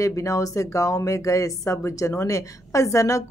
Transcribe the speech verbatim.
बिना उसे गांव में गए सब जनों ने जनक